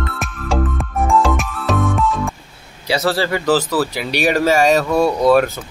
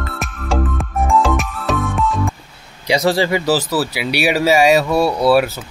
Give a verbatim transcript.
कैसे हो फिर दोस्तों, चंडीगढ़ में आए हो और